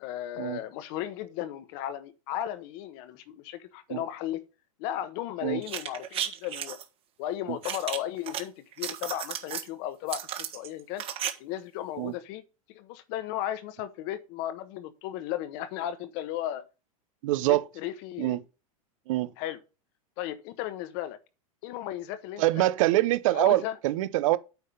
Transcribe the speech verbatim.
آه مم. مشهورين جدا ويمكن عالمي عالميين، يعني مش مش فكره حتى ان هو محلي، لا عندهم ملايين ومعروفين جدا و... واي مؤتمر او اي ايفنت كبير تبع مثلا يوتيوب او تبع فيسبوك او ايا كان، الناس دي بتبقى موجوده فيه. تيجي تبص تلاقي ان هو عايش مثلا في بيت مبني بالطوب اللبن، يعني عارف انت اللي هو بالظبط ريفي حلو. طيب انت بالنسبه لك ايه المميزات اللي انت طيب ما تكلمني انت الاول كلمني انت الاول